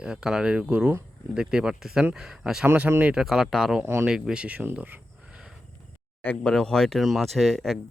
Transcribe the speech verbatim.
কালারের গরু দেখতেই পারতেছেন। আর সামনাসামনি এটার কালারটা আরও অনেক বেশি সুন্দর, একবারে হোয়াইটের মাঝে এক